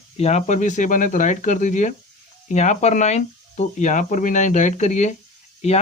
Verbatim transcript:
यहाँ पर भी सेवन है तो राइट कर दीजिए। यहाँ पर नाइन तो यहाँ पर भी नाइन राइट करिए।